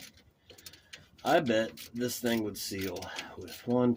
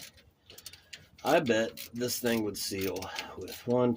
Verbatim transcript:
I bet this thing would seal with one,